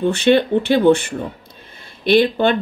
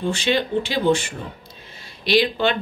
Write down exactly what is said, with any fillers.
বসে উঠে বসলো। এরপর